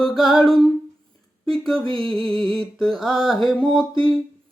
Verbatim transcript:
गाडून पिकवीत आहे मोती.